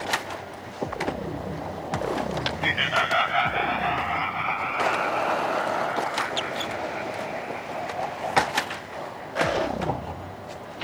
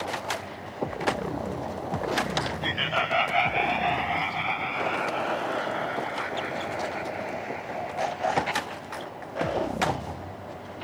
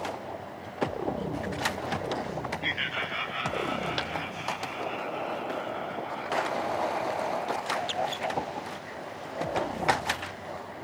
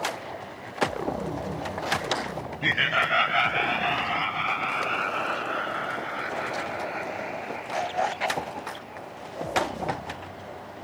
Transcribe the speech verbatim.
(no speech)